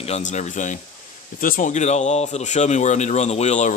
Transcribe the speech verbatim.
guns and everything. If this won't get it all off, it'll show me where I need to run the wheel over